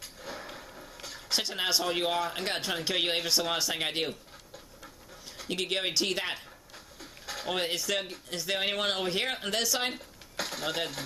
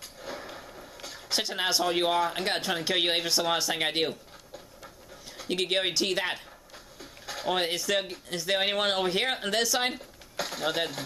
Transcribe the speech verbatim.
Such an asshole you are. I'm gonna try and kill you every so last thing I do. You can guarantee that. Or is there is there anyone over here on this side? No, that